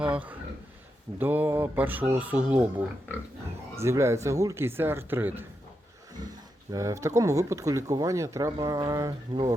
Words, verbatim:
До першого суглобу з'являються гульки і це артрит. В такому випадку лікування треба ну,